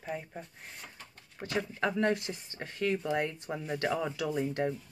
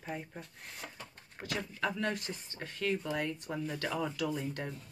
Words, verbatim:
paper, which I've, I've noticed a few blades when they are dulling don't